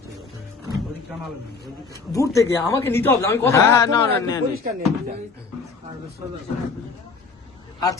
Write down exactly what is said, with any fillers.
দূর থেকে আমাকে নিতে হবে, আমি কথা পরিষ্কার নিয়ে